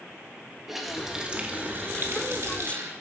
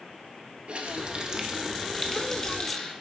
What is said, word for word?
(no speech)